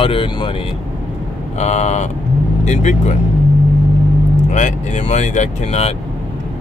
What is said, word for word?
how to earn money uh, in Bitcoin, right? And the money that cannot